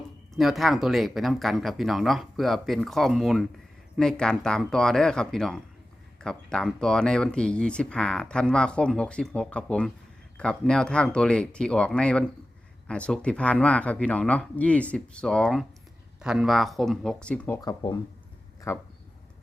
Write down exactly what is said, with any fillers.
แนวทางตัวเลขไปน้ากันครับพี่น้องเนาะเพื่อเป็นข้อมูลในการตามต่อเด้อครับพี่น้องครับตามต่อในวันที่ยี่สิบห้าธันวาคมหกสิบหกครับผมครับแนวทางตัวเลขที่ออกในวันศุกร์ที่ผ่านมาครับพี่น้องเนาะยี่สิบสองธันวาคมหกสิบหกครับผมครับ